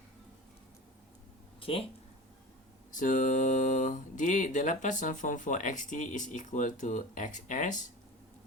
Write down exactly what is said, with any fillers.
Okay, so the, the Laplace transform for xt is equal to xs